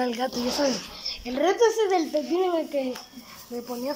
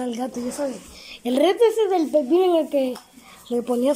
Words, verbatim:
al gato, ya saben. El reto ese del pepino en el que le ponía